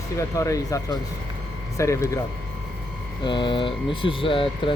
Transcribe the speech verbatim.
siwe tory i zacząć serię wygraną. Myślisz, że trener